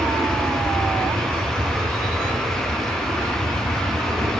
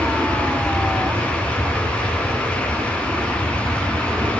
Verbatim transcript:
(no speech)